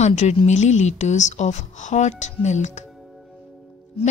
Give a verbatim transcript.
hundred milliliters of hot milk.